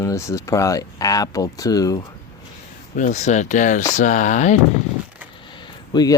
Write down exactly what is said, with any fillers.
And this is probably apple too. We'll set that aside. We got